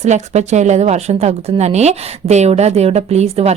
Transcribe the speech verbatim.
అసలు ఎక్స్పెక్ట్ చేయలేదు వర్షం తగ్గుతుందని. దేవుడా దేవుడా ప్లీజ్